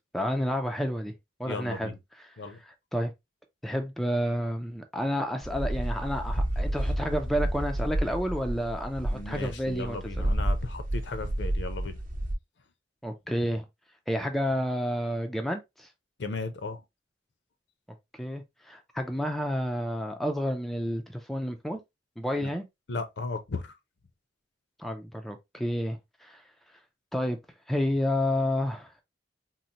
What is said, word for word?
تعال نلعبها حلوة دي، واضح إنها يلا حلوة. بينا. يلا. طيب، تحب آم، أنا أسأل يعني أنا أح- أنت تحط حاجة في بالك وأنا أسألك الأول، ولا أنا اللي أحط حاجة في ماشي بالي يلا وأنت بينا، تسأل؟ انا حطيت حاجة في بالي، يلا بينا. أوكي. هي حاجة جماد؟ جماد اه. أوكي. حجمها أصغر من التليفون المحمول، موبايل لا. يعني؟ لا اه اكبر. أكبر، أوكي. طيب، هي